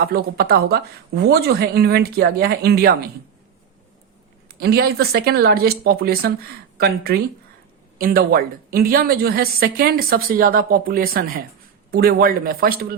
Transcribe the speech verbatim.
आप लोगों को पता होगा, वो जो है इन्वेंट किया गया है इंडिया में ही। India is the second largest population country in the world. India में जो है सेकेंड सबसे ज्यादा पॉपुलेशन है पूरे वर्ल्ड में। फर्स्ट